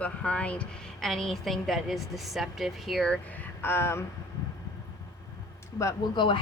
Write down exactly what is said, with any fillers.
behind anything that is deceptive here. Um, but we'll go ahead